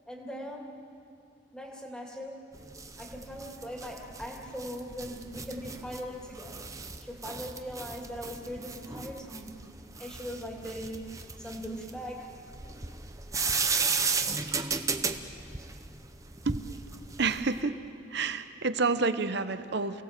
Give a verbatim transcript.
And then next semester, I can finally play my actual roles and we can be finally together. She'll finally realize that I was here this entire time. And she was like dating some douchebag. It sounds like you have it all